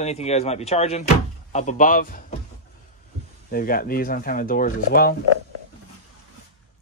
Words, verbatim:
anything you guys might be charging. Up above, they've got these on kind of doors as well.